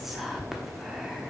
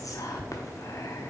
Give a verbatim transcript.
Supper.